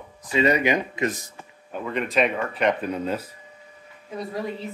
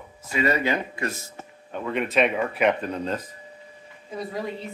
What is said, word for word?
Say that again, because uh, we're going to tag Art Captain in this. It was really easy.